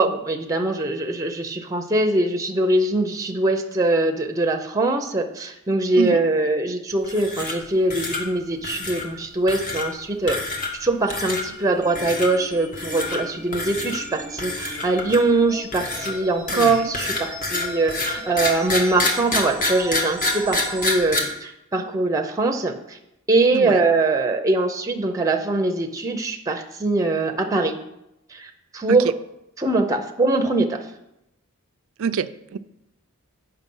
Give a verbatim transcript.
Bon, évidemment, je je je je suis française et je suis d'origine du sud-ouest, heu, de de la France. Donc Mmh j'ai, mh. heu, j'ai toujours fait enfin, j'ai fait le début de mes études dans le sud-ouest et ensuite, heu, je suis toujours partie un petit peu à droite à gauche, heu, pour, heu, pour la suite de mes études. Je suis partie à Lyon, je suis partie en Corse, je suis partie, heu heu, à Mont-de-Marsan, enfin voilà, tu vois? J'ai j'ai un petit peu parcouru, heu, parcouru la France et Ouais. heu et ensuite, donc à la fin de mes études, je suis partie, heu, à Paris OK. pour pour mon taf, pour mon premier taf. OK.